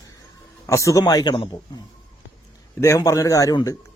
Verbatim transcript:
അസുഖമായി കിടന്നപ്പോൾ ഇദ്ദേഹം പറഞ്ഞൊരു കാര്യമുണ്ട്.